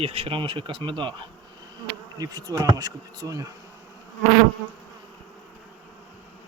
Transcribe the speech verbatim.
Якщо рамочка якась меда, ліпше цю рамочку під Соню.